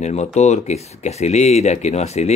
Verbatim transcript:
el motor, que, que acelera, que no acelera.